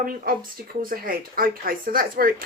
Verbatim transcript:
obstacles ahead. Okay, so that's where it